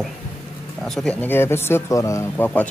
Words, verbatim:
đã xuất hiện những cái vết xước do là qua quá trình